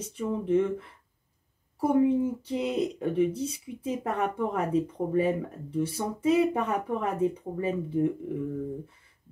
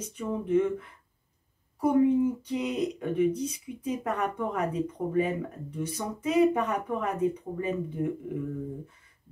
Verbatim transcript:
question de communiquer, de discuter par rapport à des problèmes de santé, par rapport à des problèmes de, euh,